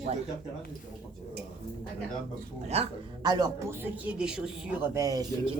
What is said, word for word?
Ouais. Voilà. Alors, pour ce qui est des chaussures, ben, ceux qui